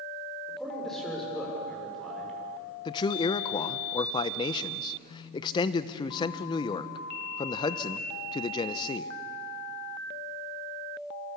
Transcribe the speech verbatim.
According to Sir's book, I replied. The true Iroquois, or Five Nations, extended through central New York, from the Hudson to the Genesee.